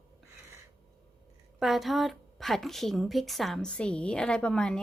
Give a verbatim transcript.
ปลาทอดผัดขิงพริกสามสีอะไรประมาณนี้